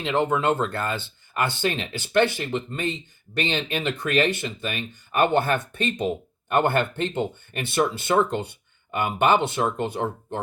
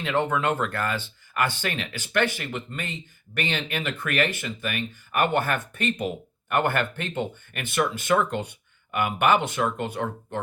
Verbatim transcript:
it over and over, guys. I've seen it, especially with me being in the creation thing. I will have people, I will have people in certain circles, um, Bible circles or, or